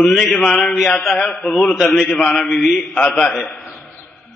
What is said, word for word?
सुनने के माना में भी आता है और कबूल करने के माना में भी आता है।